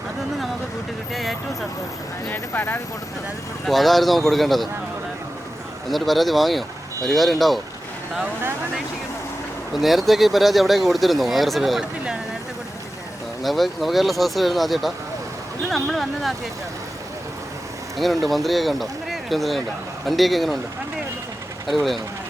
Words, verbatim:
അതൊന്നും നമുക്ക് കൂട്ടി കിട്ടിയാൽ ഏറ്റവും സന്തോഷം. അതിനായിട്ട് പരാതി കൊടുത്തു. അപ്പോൾ അതായിരുന്നു നമുക്ക് കൊടുക്കേണ്ടത്. എന്നിട്ട് പരാതി വാങ്ങിയോ? പരിഹാരം ഉണ്ടാവോ? അപ്പോൾ നേരത്തേക്ക് ഈ പരാതി എവിടെയൊക്കെ കൊടുത്തിരുന്നു? നഗരസഭ നവകേരള സദസ്സ് വരുന്ന ആദ്യമായിട്ടാ? നമ്മൾ വന്നത് ആദ്യമായിട്ടാണ്. എങ്ങനെയുണ്ട്? മന്ത്രിയൊക്കെ ഉണ്ടോ? മുഖ്യമന്ത്രിയൊക്കെ ഉണ്ടോ? വണ്ടിയൊക്കെ എങ്ങനെയുണ്ട്? അടിപൊളിയാണ്.